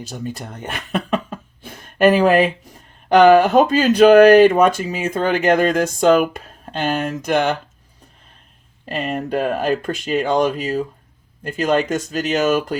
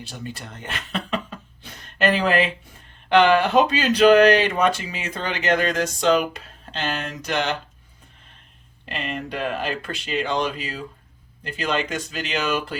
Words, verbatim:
Let me tell you. Anyway, I uh, hope you enjoyed watching me throw together this soap, and uh, and uh, I appreciate all of you. If you like this video, please